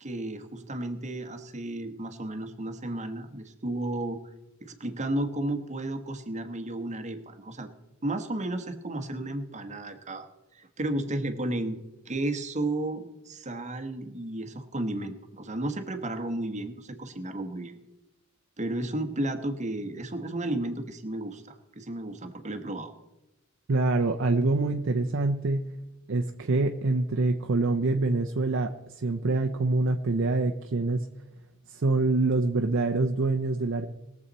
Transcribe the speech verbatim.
que justamente hace más o menos una semana me estuvo explicando cómo puedo cocinarme yo una arepa, ¿no? O sea, más o menos es como hacer una empanada acá. Creo que ustedes le ponen queso, sal y esos condimentos. O sea, no sé prepararlo muy bien, no sé cocinarlo muy bien, pero es un plato que, es un, es un alimento que sí me gusta, que sí me gusta porque lo he probado. Claro, algo muy interesante es que entre Colombia y Venezuela siempre hay como una pelea de quiénes son los verdaderos dueños de la